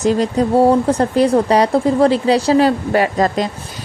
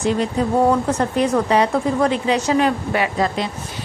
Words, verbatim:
With वो उनको surface होता है, तो फिर वो रिग्रेशन में बैठ जाते हैं।